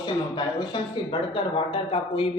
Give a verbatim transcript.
Ocean होता है। Ocean से बढ़कर वाटर का कोई भी